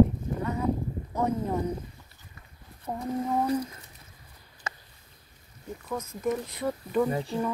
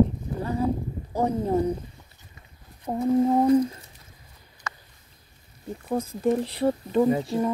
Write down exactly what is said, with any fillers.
plant onion. Onion. Because they'll shoot, don't know.